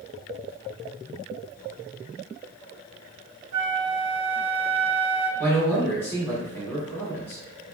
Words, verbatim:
Why, no wonder, it seemed like the finger of Providence.